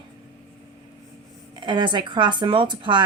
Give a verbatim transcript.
And as I cross and multiply,